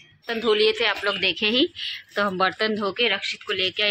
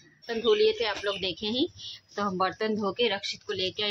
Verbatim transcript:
बर्तन धो लिए थे, आप लोग देखे ही। तो हम बर्तन धो के रक्षित को लेके आए